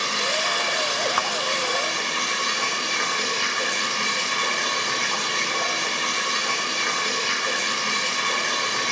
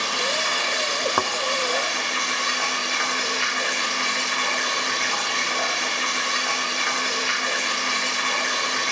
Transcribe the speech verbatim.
(no speech)